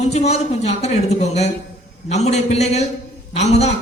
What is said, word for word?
கொஞ்சமாவது கொஞ்சம் அக்கறை எடுத்துக்கோங்க. நம்முடைய பிள்ளைகள் நாம தான்